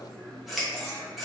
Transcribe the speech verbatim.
(no speech)